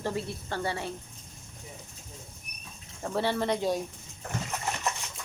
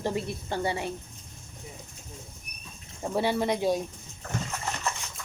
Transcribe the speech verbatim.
tubig dito tangga na eh. Sabunan mo na, Joy.